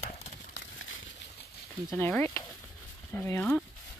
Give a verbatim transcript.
Comes an Eric. There we are.